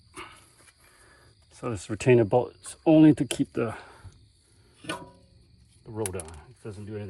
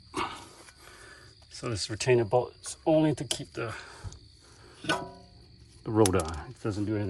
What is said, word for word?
So this retainer bolt is only to keep the, the rotor on. It doesn't do anything.